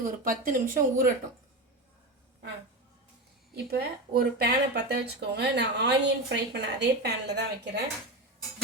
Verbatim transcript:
ஒரு பத்து நிமிஷம் ஊறட்டும். ஆ இப்போ ஒரு பேனை பற்ற வச்சுக்கோங்க. நான் ஆனியன் ஃப்ரை பண்ண அதே பேனில் தான் வைக்கிறேன்.